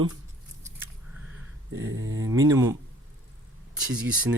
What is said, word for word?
Ee, minimum çizgisini